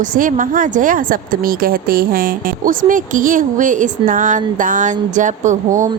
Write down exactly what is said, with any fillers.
उसे महाजया सप्तमी कहते हैं। उसमें किए हुए स्नान, दान, जप, होम